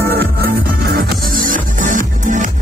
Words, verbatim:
(no speech)